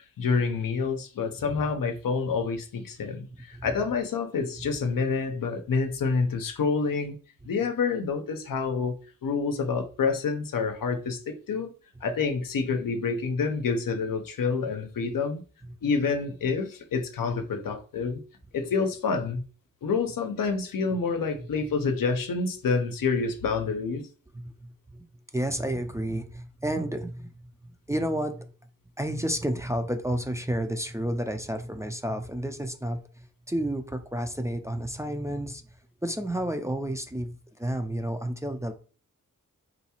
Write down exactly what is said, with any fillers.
during meals, but somehow my phone always sneaks in. I tell myself it's just a minute, but minutes turn into scrolling. Do you ever notice how rules about presence are hard to stick to? I think secretly breaking them gives a little thrill and freedom, even if it's counterproductive. It feels fun. Rules sometimes feel more like playful suggestions than serious boundaries. Yes, I agree. And you know what? I just can't help but also share this rule that I set for myself. And this is not to procrastinate on assignments, but somehow I always leave them, you know, until the